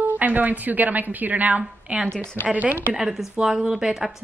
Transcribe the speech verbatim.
I'm going to get on my computer now and do some editing. I can edit this vlog a little bit up to